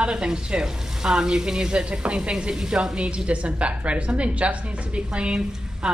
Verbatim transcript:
Other things too. Um, you can use it to clean things that you don't need to disinfect, right? If something just needs to be cleaned,